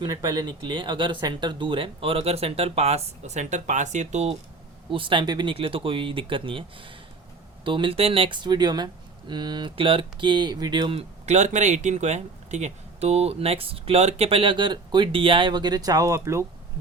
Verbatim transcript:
Minute पहले निकली है, अगर सेंटर दूर है, और अगर सेंटर पास सेंटर पास है तो उस टाइम पे भी निकले तो कोई दिक्कत नहीं है। तो मिलते हैं नेक्स्ट वीडियो में। क्लर्क के वीडियो, क्लर्क मेरा एटीन को है, ठीक है। तो नेक्स्ट क्लर्क के पहले अगर कोई डी आई वगैरह चाहो आप लोग